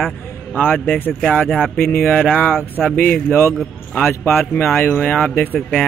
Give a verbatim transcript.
आज देख सकते हैं आज हैप्पी न्यू ईयर है। सभी लोग आज पार्क में आए हुए हैं, आप देख सकते हैं।